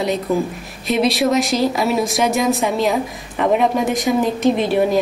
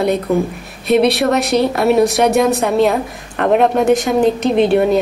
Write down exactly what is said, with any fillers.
আলাইকুম হে বিশ্ববাসী, আমি নুসরাত জাহান সামিয়া আবার আপনাদের সামনে একটি ভিডিও নিয়ে